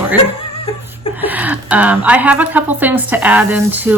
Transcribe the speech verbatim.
um, I have a couple things to add into